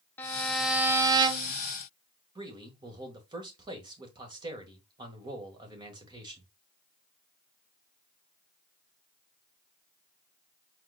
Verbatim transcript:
Greeley will hold the first place with posterity on the roll of emancipation.